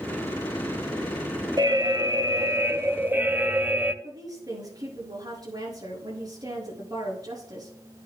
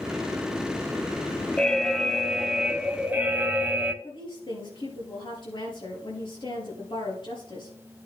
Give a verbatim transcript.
For these things Cupid will have to answer when he stands at the bar of justice.